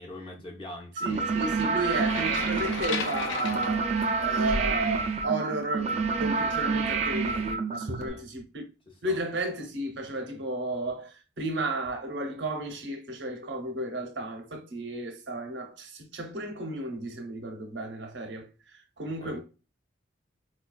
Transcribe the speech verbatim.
ero in mezzo ai bianchi. Sì, sì, sì, lui è principalmente fa uh, horror con principalmente attori, assolutamente sì. Lui tra parentesi faceva tipo prima ruoli comici, faceva il comico in realtà, infatti stava in una... c'è pure in Community se mi ricordo bene la serie. Comunque